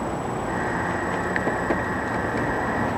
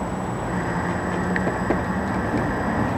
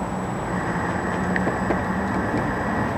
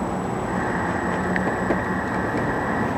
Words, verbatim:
(no speech)